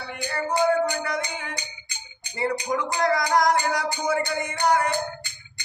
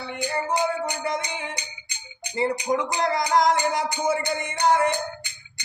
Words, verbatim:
ఏం కోరుకుంటది నేను కొడుకుల కాదా లేదా కోరిక తీరాలి